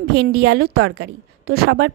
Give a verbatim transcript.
ভেন্ডি আলুর তরকারি। তো সবার